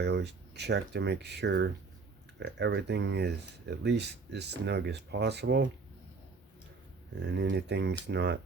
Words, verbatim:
I always check to make sure that everything is at least as snug as possible and anything's not